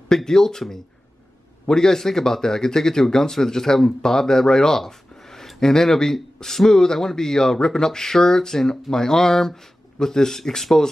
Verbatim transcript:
big deal to me. What do you guys think about that? I could take it to a gunsmith and just have them bob that right off. And then it'll be smooth. I want to be uh, ripping up shirts and my arm with this exposed